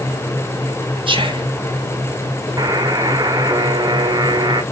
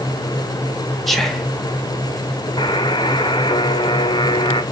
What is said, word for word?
Check.